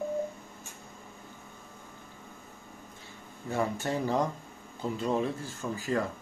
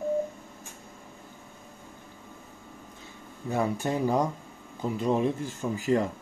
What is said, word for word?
The antenna controls it from here.